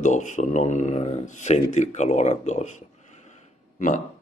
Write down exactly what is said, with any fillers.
addosso, non senti il calore addosso, ma